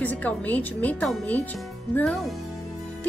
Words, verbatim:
fisicamente, mentalmente. Não.